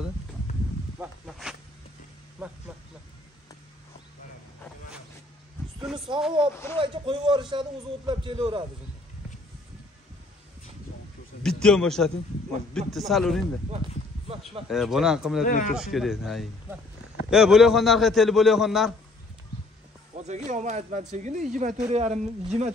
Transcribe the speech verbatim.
Mah, mah. Mah, mah, mah. Üstünü sağ olib turib, aytcha qo'yib yuborishadi, o'zi o'tlab kelaveradi. Bitta ham boshlating. Bitta sal uring-da. E, bo'lan qimlatmay turish kerak. Hay. E, bo'layxon narxi, teli bo'layxon narx. Hozirgi yomon aytmadi shekilli, yigirma to'rt yarim, yigirma